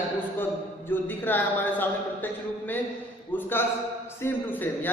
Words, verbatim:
उसको जो दिख रहा है हमारे सामने प्रत्यक्ष रूप में, उसका सेम टू सेम